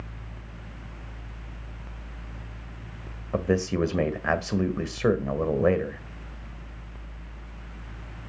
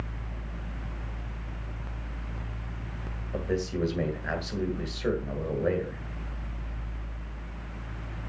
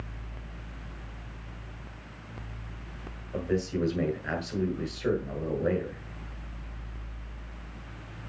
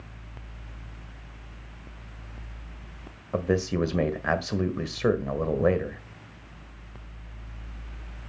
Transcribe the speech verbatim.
Of this he was made absolutely certain a little later.